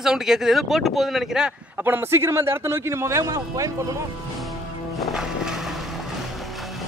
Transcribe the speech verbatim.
Sound கேக்குது, ஏதோ போட்டு போகுதுன்னு நினைக்கிறேன். அப்ப நம்ம சீக்கிரமா அந்த இடத்த நோக்கி நம்ம வேகமா பயன் பண்ணணும்.